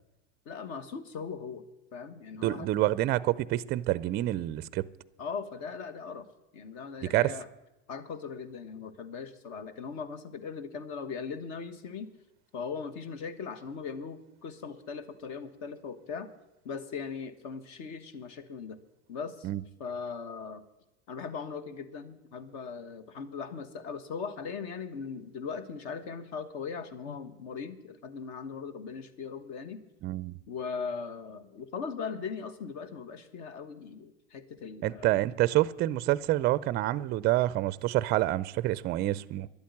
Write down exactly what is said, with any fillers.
لا ما سوتس هو هو فاهم يعني، هو دول دول حتى. واخدينها كوبي بيست مترجمين السكريبت. اه فده لا ده قرف يعني، ده دي ده كارثه. حاجه حاجه قذره جدا يعني، ما بحبهاش الصراحه. لكن هم مثلا في القرد بالكامل ده لو بيقلدوا ناوي سيمي فهو ما فيش مشاكل، عشان هم بيعملوا قصه مختلفه بطريقه مختلفه وبتاع. بس يعني فما فيش مشاكل من ده. بس مم. ف انا بحب عمرو واكد جدا، بحب بحب احمد السقا. بس هو حاليا يعني من دلوقتي مش عارف يعمل حاجه قويه عشان هو مريض لحد ما عنده مرض، ربنا يشفيه يا رب يعني. مم. و... وخلاص بقى الدنيا اصلا دلوقتي ما بقاش فيها قوي حته ال... انت انت شفت المسلسل اللي هو كان عامله ده خمستاشر حلقة، مش فاكر اسمه ايه اسمه؟